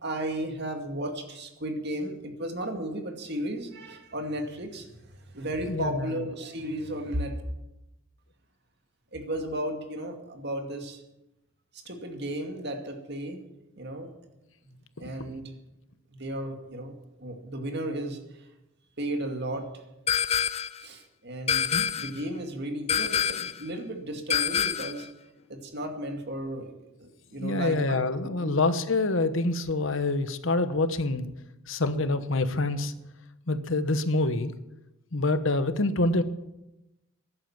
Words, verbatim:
I have watched Squid Game. It was not a movie but series on Netflix. Very Yeah, popular series on net. It was about you know about this stupid game that they play. You know, and they are you know the winner is paid a lot, and the game is really you know it's a little bit disturbing because it's not meant for you know yeah, yeah, yeah. light-hearted Well, movies. last year, I think so. I started watching some kind of my friends with uh, this movie, but uh, within twenty